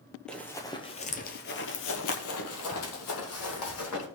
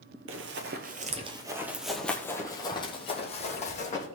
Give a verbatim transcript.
(no speech)